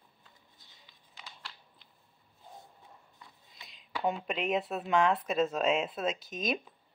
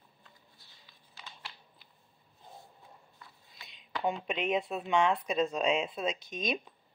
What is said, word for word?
Comprei essas máscaras, ó, essa daqui